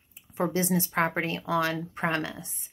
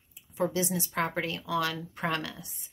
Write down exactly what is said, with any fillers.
for business property on premise.